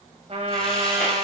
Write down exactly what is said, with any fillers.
(no speech)